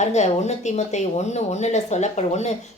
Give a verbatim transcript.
பாருங்க ஒன்று தீமோத்தேயு ஒன்று ஒன்றில் சொல்லப்படும் ஒன்று